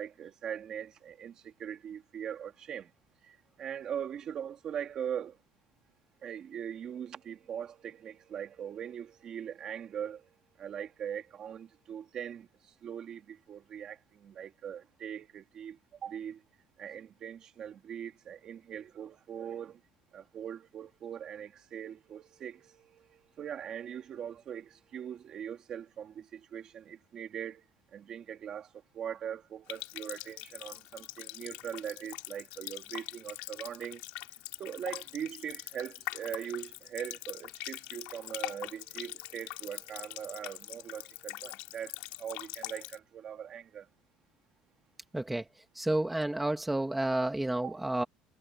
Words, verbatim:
like uh, sadness, insecurity, fear, or shame. And uh, we should also like uh, uh, use the pause techniques, like uh, when you feel anger, uh, like uh, count to ten slowly before reacting, like uh, take a deep breathe, uh, intentional breaths, uh, inhale for four, uh, hold for four, and exhale for six. So yeah, and you should also excuse yourself from the situation if needed, and drink a glass of water. Focus your attention on something neutral, that is like uh, your breathing or surroundings. So like these tips help uh, you help uh, shift you from a received state to a calmer, uh, more logical one. That's how we can like control our anger. Okay. So and also, uh, you know. Uh,